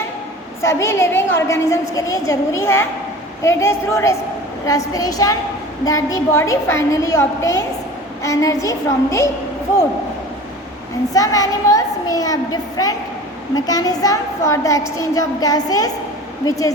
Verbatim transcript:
सभी living organisms के लिए ज़रूरी है। It is through respiration that the body finally obtains energy from the food and some animals may have different mechanism for the exchange of gases which is